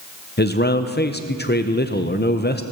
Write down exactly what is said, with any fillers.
His round face betrayed little or no vestige